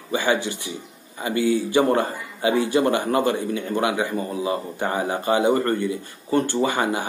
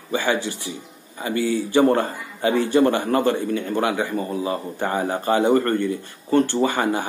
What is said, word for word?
وحاجرتي أبي جمرة أبي جمرة نضر ابن عمران رحمه الله تعالى قال وحجري كنت وحنا